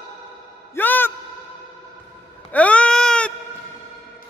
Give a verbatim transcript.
Yan. Evet.